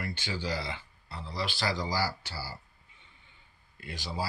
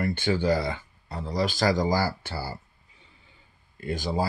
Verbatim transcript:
Going to the on the left side of the laptop is a line